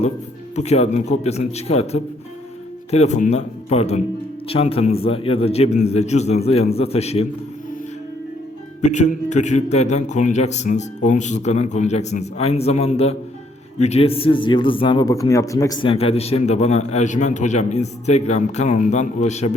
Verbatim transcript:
Bu kağıdın kopyasını çıkartıp telefonla pardon çantanıza ya da cebinizde, cüzdanınıza yanınıza taşıyın. Bütün kötülüklerden korunacaksınız, olumsuzluklardan korunacaksınız. Aynı zamanda ücretsiz yıldızname bakımı yaptırmak isteyen kardeşlerim de bana Ercüment Hocam Instagram kanalından ulaşabilir.